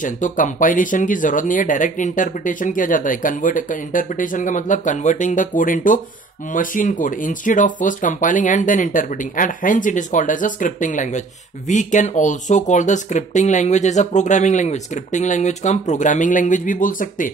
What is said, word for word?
तो कंपाइलेशन की जरूरत नहीं है, डायरेक्ट इंटरप्रिटेशन किया जाता है। कन्वर्ट इंटरप्रिटेशन का मतलब converting the code into machine code instead of first compiling and then interpreting, and hence it is called as a scripting language. We can also call the scripting language as a programming language. Scripting language को हम programming language भी बोल सकते हैं।